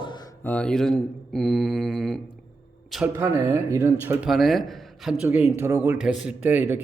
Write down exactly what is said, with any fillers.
어, 이런 음, 철판에 이런 철판에 한쪽에 인터록을 댔을 때 이렇게